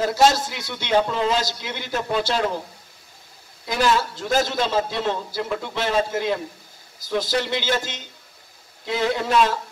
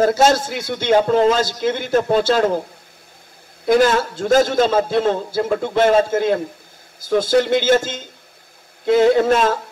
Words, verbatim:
સરકાર શ્રી સુધી આપણો અવાજ કેવી રીતે પહોંચાડવો એના જુદા જુદા માધ્યમો, જેમ બટુકભાઈ વાત કરી એમ સોશિયલ મીડિયાથી કે એમના